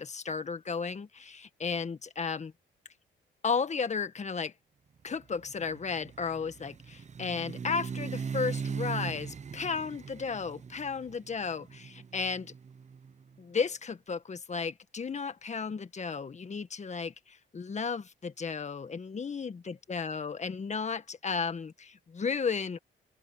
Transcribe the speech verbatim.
the starter going, and, um, all the other kinda, like, cookbooks that I read are always like, "And after the first rise, pound the dough, pound the dough," and this cookbook was like, "Do not pound the dough. You need to, like, love the dough and knead the dough and not, um, ruin"